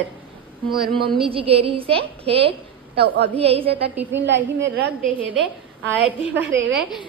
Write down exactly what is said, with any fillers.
मोर mummy जी गेरी से खेत तो अभी यही से टिफिन लाही में रख दे हेबे आए बारे